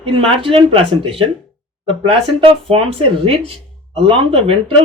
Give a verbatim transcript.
In Magellan placentation, the placenta forms a ridge along the ventral